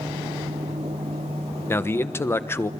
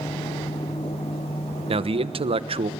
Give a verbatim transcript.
Now the intellectual